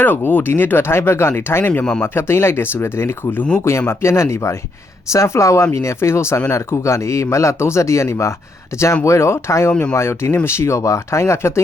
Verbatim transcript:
အဲ့တော့ကိုဒီနေ့အတွက်ထိုင်းဘက်ကနေထိုင်းနဲ့မြန်မာမှာဖျက်သိမ်းလိုက်တယ်ဆိုတဲ့သတင်းတစ်ခုလူမှုကွန်ရက်မှာပြန့်နှံ့နေပါတယ် Sunflower မြင်တဲ့ Facebook စာမျက်နှာတစ်ခုကနေမတ်လ ၃၁ ရက်နေ့မှာတကြံပွဲတော့ထိုင်းရောမြန်မာရောဒီနေ့မရှိတော့ပါထိုင်းကဖျက်